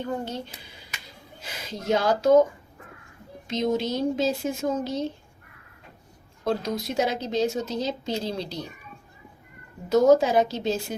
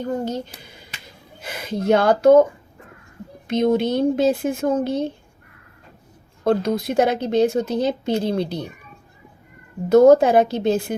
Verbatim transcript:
होंगी, या तो प्यूरीन बेसिस होंगी और दूसरी तरह की बेस होती है पिरीमिडीन। दो तरह की बेसिस